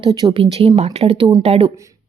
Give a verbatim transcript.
తో చూపించి మాట్లాడుతూ ఉంటాడు.